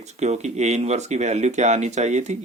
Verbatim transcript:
चुके हो कि ए इनवर्स की वैल्यू क्या आनी चाहिए थी,